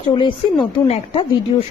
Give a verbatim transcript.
চলে এসেছি নতুন একটা ভিডিও